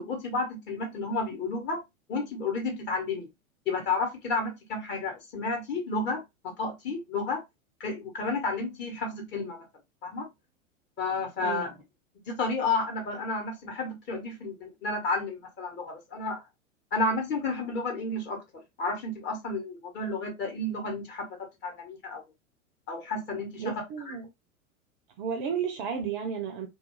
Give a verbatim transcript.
تربطي بعض الكلمات اللي هما بيقولوها وانت اوريدي بتتعلمي، يبقى تعرفي كده عملتي كام حاجه، سمعتي لغه، نطقتي لغه، وكمان اتعلمتي حفظ الكلمه مثلا، فاهمه؟ ف ف دي طريقه انا ب... انا عن نفسي بحب الطريقه دي في ان انا اتعلم مثلا لغه، بس انا انا عن نفسي ممكن احب اللغه الانجليش اكتر. معرفش انت اصلا الموضوع اللغات ده ايه اللغه اللي انت حابه تتعلميها او او حاسه ان انت شغف؟ هو الانجليش عادي يعني، انا